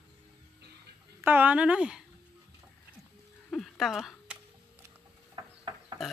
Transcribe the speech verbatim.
ต่อนั่นหน่อยต่อ